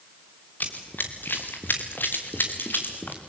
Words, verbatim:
(no speech)